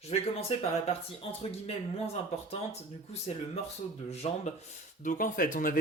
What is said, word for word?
Je vais commencer par la partie entre guillemets moins importante, du coup c'est le morceau de jambe. Donc en fait on avait